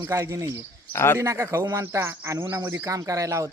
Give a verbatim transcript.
काळजी नाहीये. थोडी नका खाऊ मानता आणि उन्हामध्ये काम करायला होत